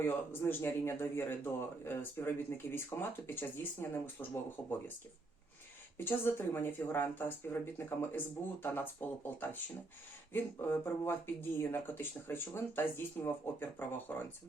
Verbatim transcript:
зниження рівня довіри до співробітників військкомату під час здійснення ними службових обов'язків. Під час затримання фігуранта співробітниками ес бе у та Нацполу Полтавщини він перебував під дією наркотичних речовин та здійснював опір правоохоронцям.